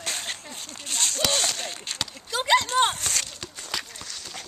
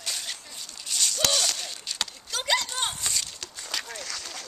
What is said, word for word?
Go get Mark!